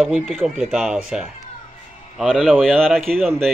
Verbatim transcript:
Wipi completada, o sea, ahora le voy a dar aquí donde